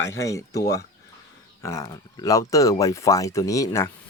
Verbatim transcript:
ให้ตัวเราเตอร์ Wi-Fi ตัวนี้นะ